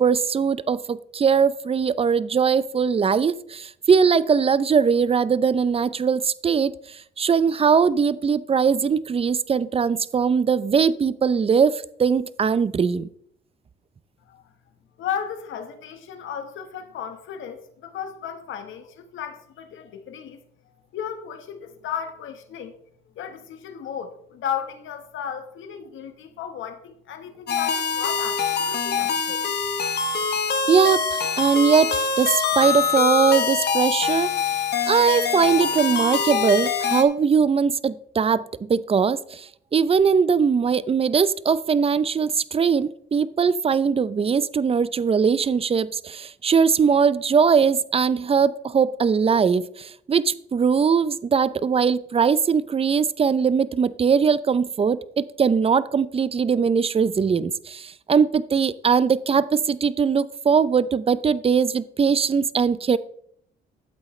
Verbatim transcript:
pursuit of a carefree or a joyful life feel like a luxury rather than a natural state, showing how deeply price increase can transform the way people live, think, and dream. Well, this hesitation also affects confidence because when financial flexibility decreases, your question start questioning your decision more, doubting yourself, feeling guilty for wanting anything that is not absolutely necessary. Yep, and yet, despite of all this pressure, I find it remarkable how humans adapt because even in the mi- midst of financial strain, people find ways to nurture relationships, share small joys, and help hope alive, which proves that while price increase can limit material comfort, it cannot completely diminish resilience, empathy, and the capacity to look forward to better days with patience and care.